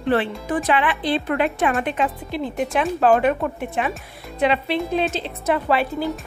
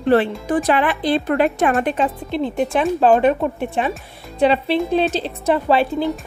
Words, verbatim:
Glowing. তো যারা এই প্রোডাক্টটা আমাদের কাছ থেকে নিতে চান বা অর্ডার করতে চান, যারা পিঙ্ক লেডি এক্সট্রা হোয়াইটেনিং